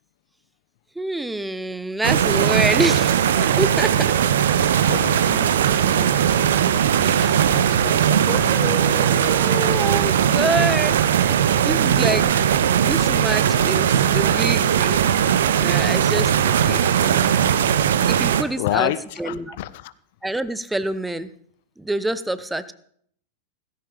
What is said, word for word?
Hmm, that's weird. Oh God, this is like this match is is really uh, it's just if you put this out, right? then I know these fellow men they'll just stop searching.